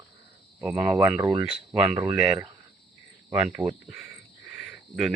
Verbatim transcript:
o mga one rules, one ruler, one foot. Doon